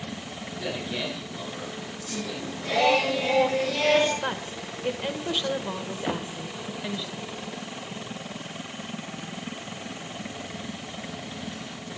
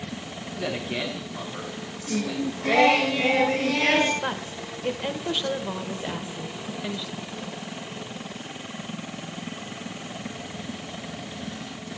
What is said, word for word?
Then again, but if M for Shalavar was absent, and